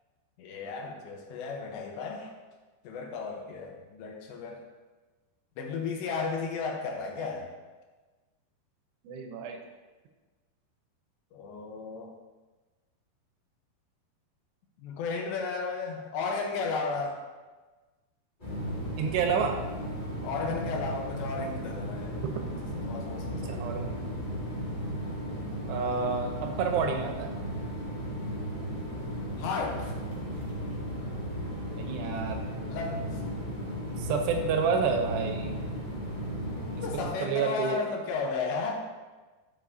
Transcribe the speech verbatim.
यार चेस्ट पे जाए मिठाई पाए। शुगर का और क्या है, ब्लड शुगर। डब्ल्यूबीसी आरबीसी की बात कर रहा है क्या? नहीं भाई। तो कोई हिंट दे रहा है मुझे, ऑर्गन के अलावा। इनके अलावा ऑर्गन के अलावा कुछ और हिंट दे दो मुझे। अच्छा और अपर बॉडी में आता है। हार्ट। नहीं यार, सफेद दरवाजा है भाई। इसको सफेद दरवाजा मतलब क्या होता है यार?